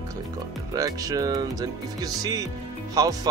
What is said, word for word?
Click on directions, and if you see how far